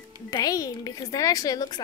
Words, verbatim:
Bane, because that actually looks like